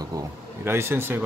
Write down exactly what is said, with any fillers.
이 라이센스에